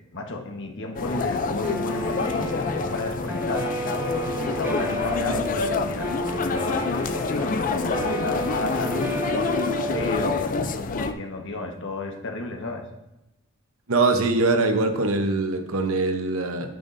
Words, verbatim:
Macho, en mi tiempo libre, como que puedo para desconectar. Diciendo, tío, esto es terrible, ¿sabes? No, sí, yo era igual con el, con el,